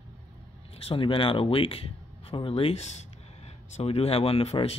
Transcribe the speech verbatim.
It's only been out a week for release, so we do have one of the first